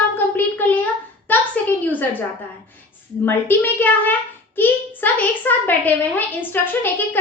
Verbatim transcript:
काम कंप्लीट कर लिया, तब सेकेंड यूजर जाता है। मल्टी में क्या है कि सब एक साथ बैठे हुए हैं, इंस्ट्रक्शन एक एक